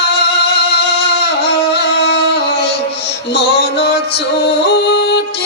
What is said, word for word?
মন ছুটি